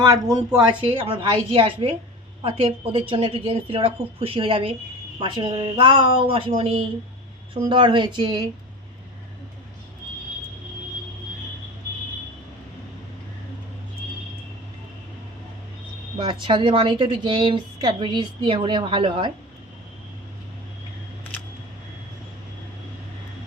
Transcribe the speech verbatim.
আমার বোনপো আছে, আমার ভাইজি আসবে, অতএব ওদের জন্য একটু জেন্টস দিলে ওরা খুব খুশি হয়ে যাবে। মাসিমণি বলবে বাও মাসিমণি সুন্দর হয়েছে। বাচ্চাদের মানেই তো একটু জেমস ক্যাডবেরিজ দিয়ে হলে ভালো হয়।